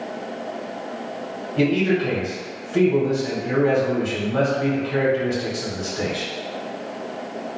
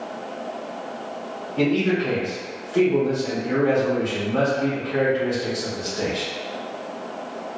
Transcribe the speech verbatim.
In either case, feebleness and irresolution must be the characteristics of the station.